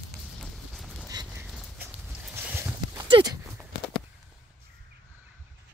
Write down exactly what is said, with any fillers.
Dit!